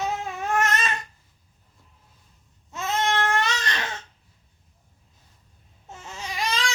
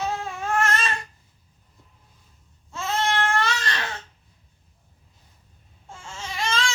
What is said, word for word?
(no speech)